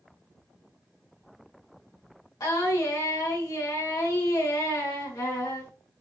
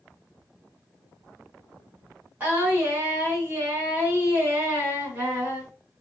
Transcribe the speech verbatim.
Oh yeah, yeah, yeah.